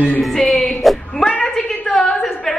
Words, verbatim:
Sí. Bueno, chiquitos, espero